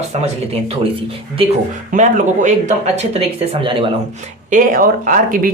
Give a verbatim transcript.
समझ लेते हैं थोड़ी सी। देखो मैं आप लोगों को एकदम अच्छे तरीके से समझाने वाला हूँ। ए और आर के बीच